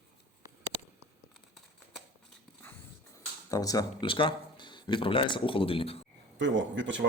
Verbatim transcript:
Ставиться пляшка, відправляється у холодильник. Пиво відпочиває.